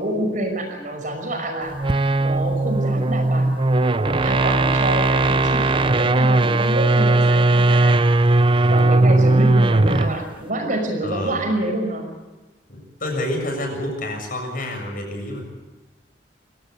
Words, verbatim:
U về mặt nó gián dọa là nó không dám đảm bảo an toàn cho cái chương trình mà mình đang tham gia. Và cái ngày duyệt binh là vẫn là trường hợp Ờ, họa như thế luôn đó. tôi thấy thật ra là uống cà so với gà là để ý mà.